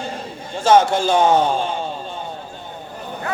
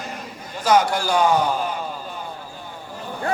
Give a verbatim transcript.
জাযাকাল্লাহ।